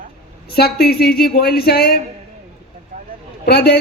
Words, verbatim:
Shaktisinhji Goyal Saheb, Pradesh